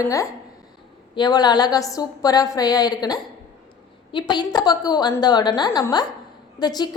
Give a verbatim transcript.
எவ்வளோ அழகாக சூப்பராக ஃப்ரை ஆகிருக்குன்னு. இப்போ இந்த பக்கம் வந்த உடனே நம்ம இந்த சிக்கன்